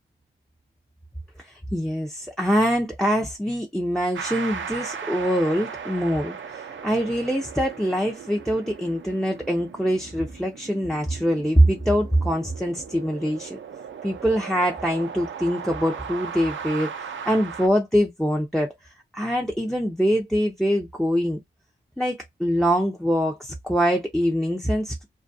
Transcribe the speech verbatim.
Yes, and as we imagine this world more, I realize that life without the internet encouraged reflection naturally without constant stimulation. People had time to think about who they were and what they wanted, and even where they were going, like long walks, quiet evenings, and